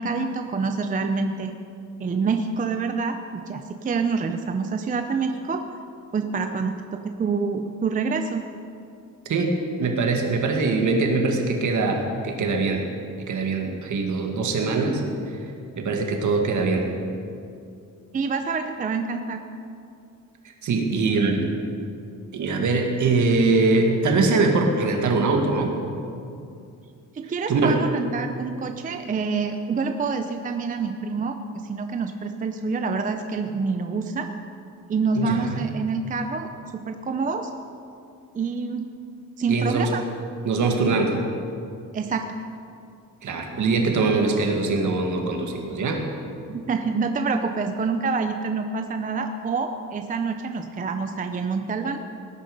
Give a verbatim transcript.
mercadito, conoces realmente el México de verdad, y ya si quieres nos regresamos a Ciudad de México, pues para cuando te toque tu, tu regreso. Sí, me parece, me parece, y me, que- me parece que queda, que queda bien, que queda bien. Ahí do- dos semanas, me parece que todo queda bien. Y vas a ver que te va a encantar. Sí, y, mm, y a ver, eh, tal vez sea mejor rentar un auto, ¿no? Si quieres Tú podemos me- rentar un coche, eh, yo le puedo decir también a mi primo, sino que nos preste el suyo, la verdad es que él ni lo usa, y nos vamos e- ya. en el carro súper cómodos y sin Y nos problema. vamos, nos vamos turnando. Exacto. Claro, el día que tomamos mezcal, sí, no, no conducimos, ¿ya? No te preocupes, con un caballito no pasa nada, o esa noche nos quedamos ahí en Monte Albán.